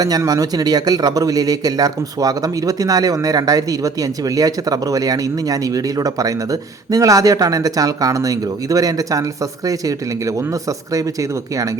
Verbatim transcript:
ഞാൻ മനോജ് നെടിയാക്കൽ. റബ്ബർ വിലയിലേക്ക് എല്ലാവർക്കും സ്വാഗതം. ഇരുപത്തിനാല് ഒന്ന് രണ്ടായിരത്തി ഇരുപത്തി അഞ്ച് വെള്ളിയാഴ്ചത്തെ റബ്ബർ വിലയാണ് ഇന്ന് ഞാൻ ഈ വീഡിയോയിലൂടെ പറയുന്നത്. നിങ്ങൾ ആദ്യമായിട്ടാണ് എൻ്റെ ചാനൽ കാണുന്നതെങ്കിലോ ഇതുവരെ എൻ്റെ ചാനൽ സബ്സ്ക്രൈബ് ചെയ്തിട്ടില്ലെങ്കിലോ ഒന്ന് സബ്സ്ക്രൈബ് ചെയ്ത് വെക്കുകയാണെങ്കിൽ